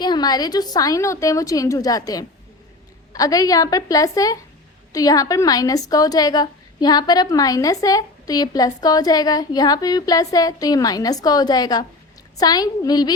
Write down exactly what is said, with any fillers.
कि हमारे जो साइन होते हैं वो चेंज हो जाते हैं। अगर यहाँ पर प्लस है तो यहाँ पर माइनस का हो जाएगा, यहाँ पर अब माइनस है तो ये प्लस का हो जाएगा, यहाँ पे भी प्लस है तो ये माइनस का हो जाएगा। Sign will be